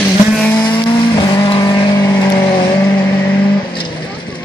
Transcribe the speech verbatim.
(no speech)